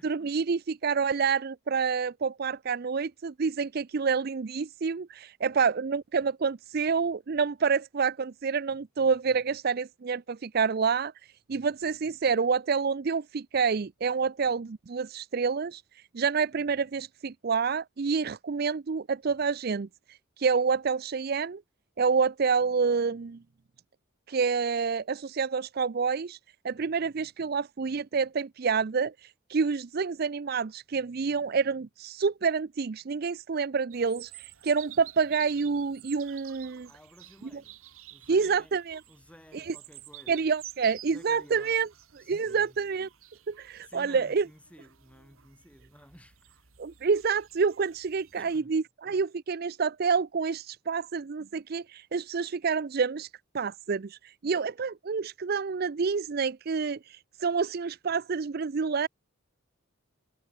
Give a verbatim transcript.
dormir e ficar a olhar para, para o parque à noite, dizem que aquilo é lindíssimo. Epá, nunca me aconteceu, não me parece que vai acontecer, eu não me estou a ver a gastar esse dinheiro para ficar lá. E vou-te ser sincero, o hotel onde eu fiquei é um hotel de duas estrelas, já não é a primeira vez que fico lá e recomendo a toda a gente, que é o Hotel Cheyenne, é o hotel hum, que é associado aos cowboys. A primeira vez que eu lá fui até tem piada, que os desenhos animados que haviam eram super antigos, ninguém se lembra deles, que era um papagaio e um... Ah, o brasileiro. Exatamente. Zé, carioca, exatamente, exatamente. Sim, olha, não é conhecido, não é muito conhecido, não. Exato, eu quando cheguei cá e disse, ah, eu fiquei neste hotel com estes pássaros, não sei o quê, as pessoas ficaram de mas que pássaros? E eu, epá, uns que dão na Disney, que, que são assim uns pássaros brasileiros.